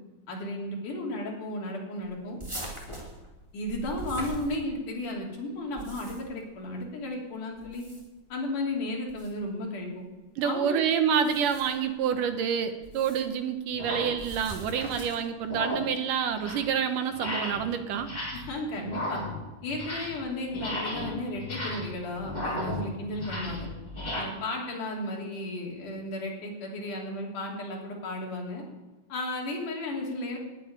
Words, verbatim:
அது ரெண்டு பேரும் நடப்போம் நடப்போம் நடப்போம் இதுதான் வாங்கணும்னே எனக்கு தெரியாது. சும்மா நம்ம அடுத்த கடைக்கு போகலாம் அடுத்த கடைக்கு போகலான்னு சொல்லி அந்த மாதிரி நேரத்தை வந்து ரொம்ப கழிப்போம். இந்த அவங்க ஒரே மாதிரியா வாங்கி போடுறது, தோடு, ஜிம்கி, வளையல்லாம் ஒரே மாதிரியா வாங்கி போடுறது, அந்த மாதிரிலாம் ருசிகரமான சம்பவம் நடந்திருக்கா? கண்டிப்பா ஏற்கனவே வந்து எங்களை அப்படிதான் வந்து ரெட்டை குருவிகளா அப்படின்னு சொல்லி கிண்டல் பண்ணுவாங்க. அந்த பாட்டெல்லாம் அது மாதிரி அஹ் இந்த ரெட்டை கதிரி அந்த மாதிரி பாட்டெல்லாம் கூட பாடுவாங்க. ஆஹ் அதே மாதிரி நாங்கள் சில நேரம்